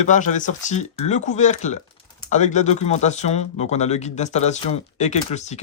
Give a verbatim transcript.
Au départ, j'avais sorti le couvercle avec de la documentation. Donc, on a le guide d'installation et quelques stickers.